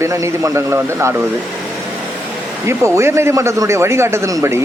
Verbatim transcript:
நீதிமன்றங்களை வந்து நாடுவது. இப்போ உயர்நீதிமன்றத்தினுடைய வழிகாட்டுதலின்படி